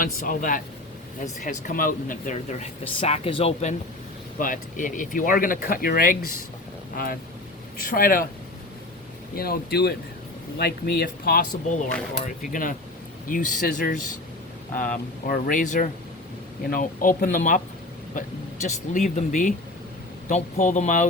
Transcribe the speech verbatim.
Once all that has, has come out and they're, they're, the sac is open, but if, if you are going to cut your eggs, uh, try to, you know, do it like me if possible, or, or if you're going to use scissors um, or a razor, you know, open them up, but just leave them be. Don't pull them out.